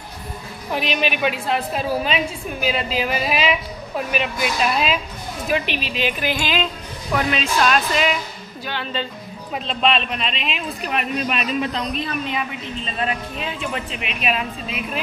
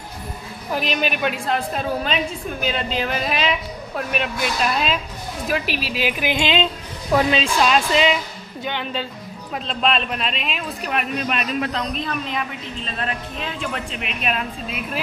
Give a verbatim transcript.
और ये मेरी बड़ी सास का रूम है जिसमें मेरा देवर है और मेरा बेटा है जो टीवी देख रहे हैं, और मेरी सास है जो अंदर मतलब बाल बना रहे हैं। उसके बाद में बाद में बताऊंगी। हमने यहाँ पे टीवी लगा रखी है जो बच्चे बैठ के आराम से देख रहे हैं।